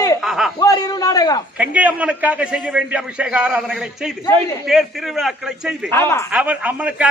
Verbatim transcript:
ஓரிரு நாடகம் கங்கை அம்மனுக்காக செய்ய வேண்டிய அபிஷேக ஆராதனைகளை செய்து தேர் திருவிழாக்களை செய்து அவர் அம்மனுக்காக